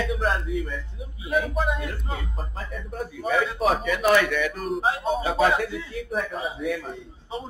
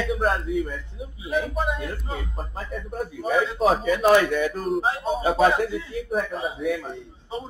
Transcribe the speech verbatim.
do Brasil, é esse aqui, hein? Esse aqui, esporte mais quer do Brasil. É esporte, é nós, é do... É quatrocentos e cinco do Recreio da Zema.